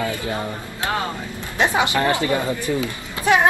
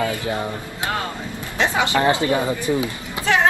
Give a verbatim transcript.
Alright, y'all. No, that's how she I actually got her too.